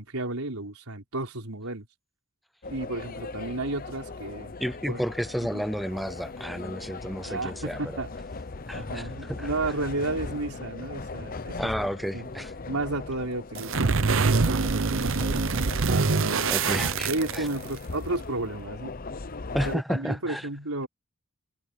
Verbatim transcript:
confiable y lo usa en todos sus modelos. Y por ejemplo, también hay otras que... ¿Y, y por, por qué estás hablando de Mazda? Ah, no, no es cierto, no sé quién sea. Pero... no, en realidad es Nissan, ¿no? O sea, ah, ok. Mazda todavía utiliza. Okay. Ellos tienen otros, otros problemas, ¿no? Pero también, por ejemplo,